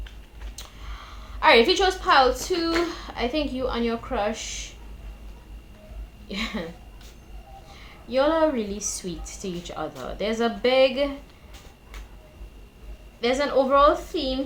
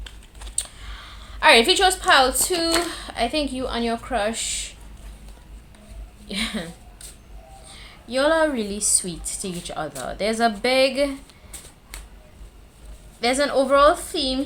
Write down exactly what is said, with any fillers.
Alright, if you chose pile two, I think you and your crush, yeah, y'all are really sweet to each other. There's a big, there's an overall theme